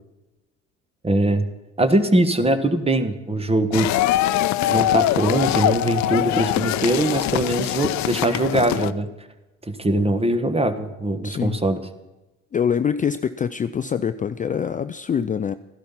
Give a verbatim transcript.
É, às vezes isso, né? Tudo bem, o jogo não tá pronto, não vem tudo que eles prometeram, mas pelo menos vou deixar jogável, né? Porque ele não veio jogável no- dos Sim. consoles. Eu lembro que a expectativa pro Cyberpunk era absurda, né?